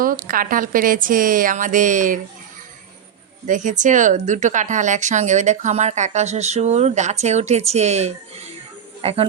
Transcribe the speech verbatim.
কাঁঠাল পেরেছে আমাদের, দেখেছো দুটো কাঁঠাল একসঙ্গে। ওই দেখো আমার কাকা শ্বশুর গাছে উঠেছে এখন।